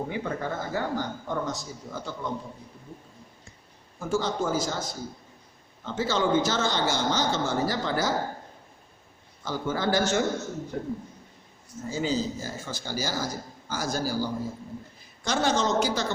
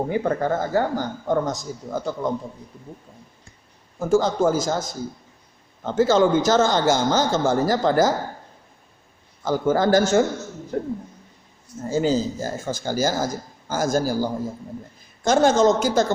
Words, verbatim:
menghukumi perkara agama ormas itu atau kelompok itu, bukan. Untuk aktualisasi. Tapi kalau bicara agama kembalinya pada Al-Quran dan Sunnah. Nah ini ya ikhwas sekalian, azan ya Allah. Karena kalau kita